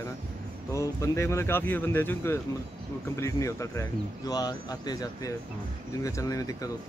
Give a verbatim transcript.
है ना, तो बंदे मतलब काफ़ी बंदे जो उनको कंप्लीट नहीं होता ट्रैक, जो आ, आते जाते हैं जिनके चलने में दिक्कत होती है।